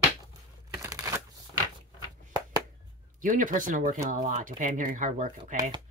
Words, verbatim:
You and your person are working a lot, okay? I'm hearing hard work, okay?